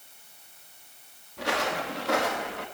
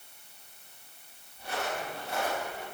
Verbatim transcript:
(no speech)